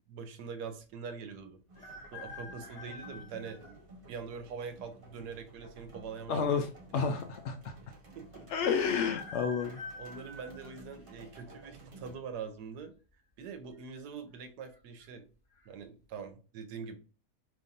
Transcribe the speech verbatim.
başında gaz skinler geliyordu. Bu Apropas'ın değildi de bir tane bir anda böyle havaya kalkıp dönerek böyle seni kovalayan var. Anladım. Anladım. Onların bende o yüzden e, kötü bir tadı var ağzımda. Bir de bu Invisible Black Knife bir işte hani tamam dediğim gibi